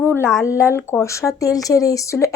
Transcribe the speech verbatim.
পুরো লাল লাল কষা তেল ছেড়ে এসেছিলো।